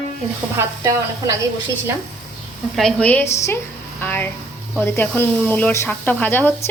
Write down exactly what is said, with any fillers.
এই দেখো ভাতটা অনেকক্ষণ আগেই বসিয়েছিলাম, প্রায় হয়ে এসছে। আর ওদিকে এখন মূলোর শাকটা ভাজা হচ্ছে।